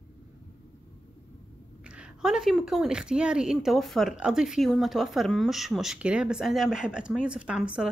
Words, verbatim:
هنا في مكون اختياري، انت توفر اضيف فيه وما توفر مش مشكله، بس انا دائما بحب اتميز في طعم السلطه